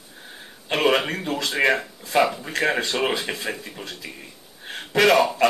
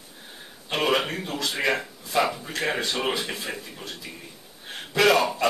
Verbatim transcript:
allora l'industria fa pubblicare solo effetti positivi, però